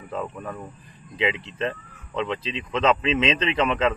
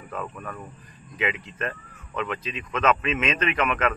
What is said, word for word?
मुताबिक उन्होंने गैड किया और बच्चे की खुद अपनी मेहनत भी काम कर